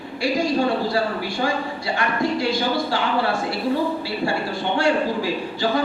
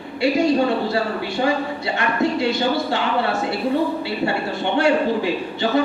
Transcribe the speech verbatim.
এটাই হলো বোঝানোর বিষয় যে আর্থিক যে সমস্ত আমল আছে এগুলো নির্ধারিত সময়ের পূর্বে যখন